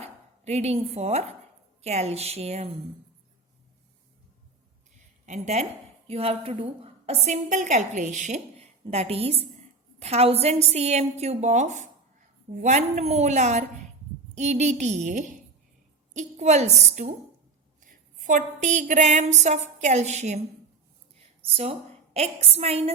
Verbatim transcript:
reading for calcium. And then you have to do a simple calculation, that is one thousand centimeters cube of one molar E D T A equals to forty grams of calcium. So x minus